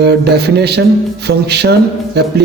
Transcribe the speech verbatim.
definition, function, application